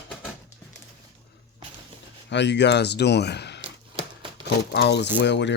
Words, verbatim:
How you guys doing? Hope all is well with